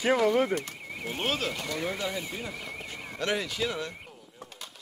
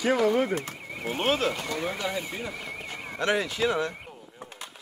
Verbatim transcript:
Que boludo? Boludo? Boludo da Argentina. É da Argentina, né?